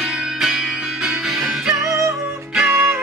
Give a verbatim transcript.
(no speech)